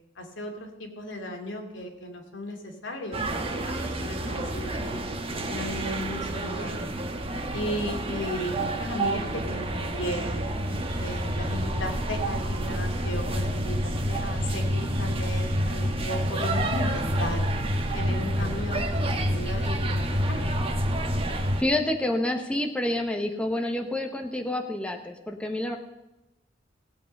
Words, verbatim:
hace otros tipos de daño que, que no son necesarios para una persona que necesita una vida muy saludable. Y, y otras amigas que, que también eh, las invitaste al gimnasio o las invitaste a seguir a leer, o podemos intentar tener un cambio en su estilo de vida. Fíjate que una sí, pero ella me dijo, bueno, yo puedo ir contigo a Pilates, porque a mí la